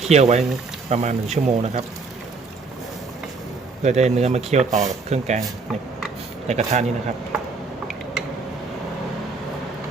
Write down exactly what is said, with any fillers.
เคี่ยวไว้ประมาณหนึ่งชั่วโมงนะครับเพื่อได้เนื้อมาเคี่ยวต่อกับเครื่องแกงในกระทะนี้นะครับ